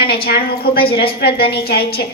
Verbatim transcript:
અને જાણવું ખૂબ જ રસપ્રદ બની જાય છે.